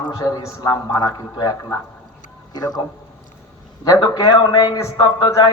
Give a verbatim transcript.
মানুষের ইসলাম মানা কিন্তু এক না। কিরকম? যেহেতু কেউ নেই, নিস্তব্ধ জায়গা।